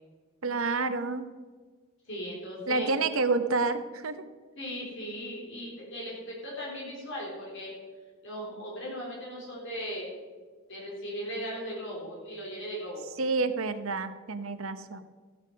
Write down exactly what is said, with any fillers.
Claro, le tiene que gustar. sí, sí, y t- el aspecto también visual, porque los hombres normalmente no son de, de recibir regalos de globo y lo llene de globo. Sí, es verdad, tenéis razón.